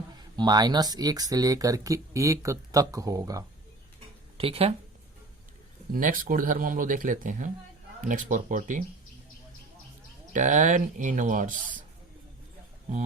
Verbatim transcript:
Minus एक से लेकर के एक तक होगा। ठीक है, नेक्स्ट गुणधर्म हम लोग देख लेते हैं। Next property, tan inverse